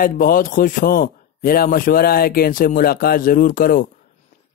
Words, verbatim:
बहुत खुश हों। मेरा मशवरा है कि इनसे मुलाकात ज़रूर करो।